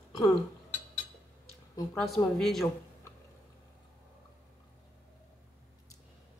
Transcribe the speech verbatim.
No próximo vídeo